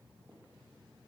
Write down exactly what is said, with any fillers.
(no speech)